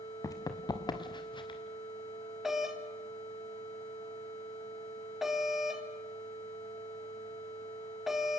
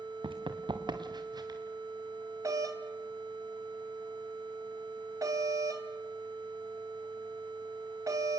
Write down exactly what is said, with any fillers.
(no speech)